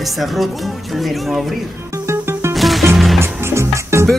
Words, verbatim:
Está roto en el no abrir.